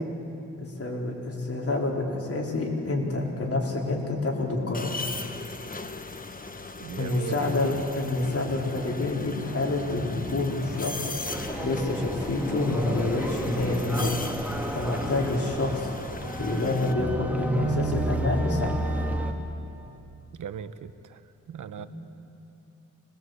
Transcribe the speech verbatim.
السبب السبب الأساسي أنت كنفسك أنت تاخد القرار بالمساعدة المساعدة الخارجية في حالة يكون الشخص لسه شخصيته مبقاش محتاج الشخص اللي دايما بيخرج من إحساس الأمان يساعده. جميل جدا. أنا